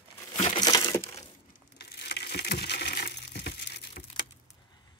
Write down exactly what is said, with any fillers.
(no speech)